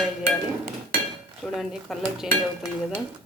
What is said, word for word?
Fry చేయాలి. చూడండి colour change అవుతుంది కదా.